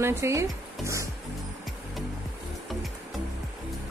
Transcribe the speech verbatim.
होना चाहिए।